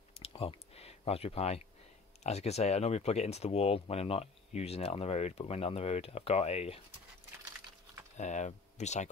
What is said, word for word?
well, Raspberry Pi. As I can say, I normally plug it into the wall when I'm not using it on the road, but when on the road I've got a uh, recycled